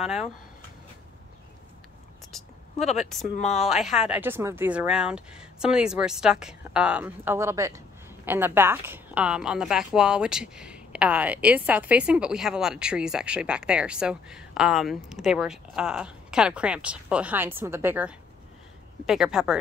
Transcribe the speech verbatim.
A little bit small. I had, I just moved these around. Some of these were stuck um, a little bit in the back, um, on the back wall, which uh, is south facing, but we have a lot of trees actually back there. So um, they were uh, kind of cramped behind some of the bigger, bigger peppers.